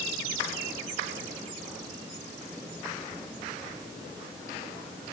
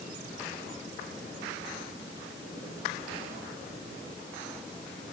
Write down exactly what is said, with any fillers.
(no speech)